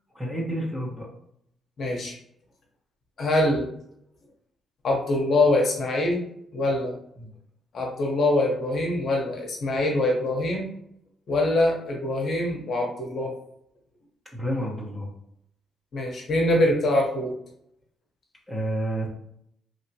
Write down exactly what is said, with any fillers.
وكان ايه اديني اختيارات بقى. ماشي. هل عبد الله وإسماعيل، ولا عبد الله وإبراهيم، ولا إسماعيل وإبراهيم، ولا إبراهيم وعبد الله؟ ابراهيم وعبد الله. ماشي. مين النبي اللي بتاع يعقوب؟ آه